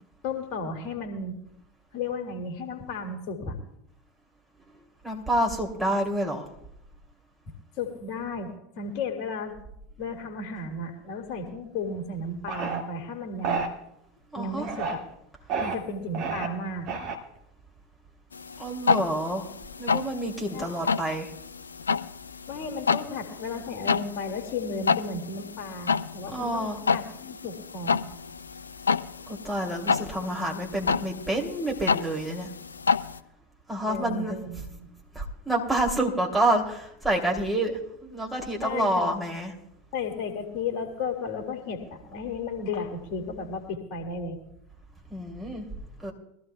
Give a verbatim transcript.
ต้มต่อให้มันเขาเรียกว่าไงให้น้ำปลามันสุกอะน้ำปลาสุกได้ด้วยเหรอสุกได้สังเกตเวลาเวลาทำอาหารอะแล้วใส่เครื่องปรุงใส่น้ำปลาไปถ้ามันยังยังไม่สุกมันจะเป็นกลิ่นน้ำปลามากอ๋อเหรอนึกว่ามันมีกลิ่นตลอดไปไม่มันต้องผัดเวลาใส่อะไรลงไปแล้วชิมเลยมันจะเหมือนน้ำปลาแต่ว่าผัดสุกก่อนก็ตายแล้วรู้สึกทำอาหารไม่เป็นไม่เป็นไม่เป็นเลยเนี่ยอ๋อมันน้ำปลาสุกแล้วก็ใส่กะทิแล้วกะทิต้องรอไหมใส่ใส่กะทิแล้วก็แล้วก็เห็ดอ่ะให้มันเดือดอีกทีก็แบบว่าปิดไฟได้เลยอืมเออ